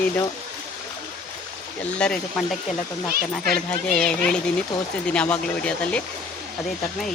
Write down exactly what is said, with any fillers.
ಇದು ಎಲ್ಲರೂ ಇದು ಮಂಡಕ್ಕೆಲ್ಲ ತಂದು ಹಾಕ್ತಾರೆ. ನಾನು ಹೇಳಿದ ಹಾಗೆ ಹೇಳಿದ್ದೀನಿ, ತೋರಿಸಿದ್ದೀನಿ ಆವಾಗಲೂ ವಿಡಿಯೋದಲ್ಲಿ. ಅದೇ ಥರನೇ